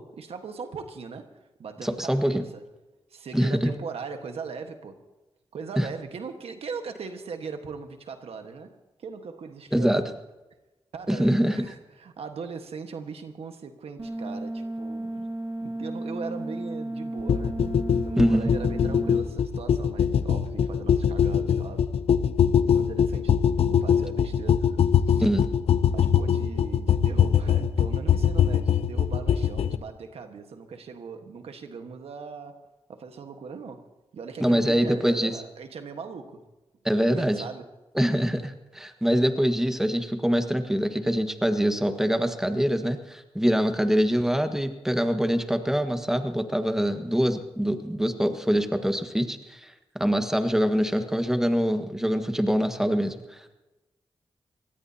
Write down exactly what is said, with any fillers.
extrapolou só um pouquinho, né? Bateu só, só um pouquinho. Cegueira temporária, coisa leve, pô. Coisa leve. Quem, não, quem, quem nunca teve cegueira por vinte e quatro horas, né? Quem nunca ficou desesperado? Exato. Cara, adolescente é um bicho inconsequente, cara. Tipo, eu, eu era bem de boa, né? Eu, eu era bem tranquilo nessa situação, mas óbvio que fazer nossas cagadas, claro. Adolescente não fazia besteira. Mas pô, de, de derrubar, pelo menos no ensino médio, de derrubar no chão, de bater cabeça, nunca, chegou, nunca chegamos a, a fazer essa loucura, não. E olha que não, mas aí depois disso. A gente é meio maluco. É verdade. Sabe? Mas depois disso a gente ficou mais tranquilo. O que que a gente fazia? Só pegava as cadeiras, né? Virava a cadeira de lado e pegava a bolinha de papel, amassava, botava duas, duas folhas de papel sulfite, amassava, jogava no chão e ficava jogando, jogando futebol na sala mesmo.